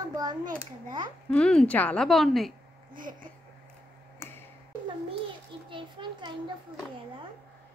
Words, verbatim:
బాగున్నాయి కదా చాలా బాగున్నాయి మమ్మీ ఇది డిఫరెంట్ కైండ్ ఆఫ్ ఉంది కదా